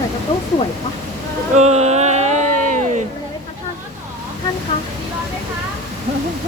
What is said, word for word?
แต่จะต้องสวยปะเอ้ยท่านท่านคะ